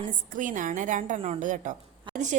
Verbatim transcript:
സൺസ്ക്രീനാണ്, രണ്ടെണ്ണം ഉണ്ട് കേട്ടോ. അതിനുശേഷം